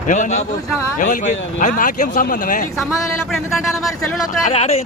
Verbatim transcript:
ఎవరికి అది మాకేం సంబంధమే? సంబంధం లేనప్పుడు ఎందుకంటే మరి సెల్లులు